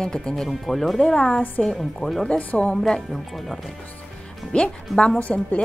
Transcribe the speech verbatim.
Tienen que tener un color de base, un color de sombra y un color de luz. Muy bien, vamos a emplear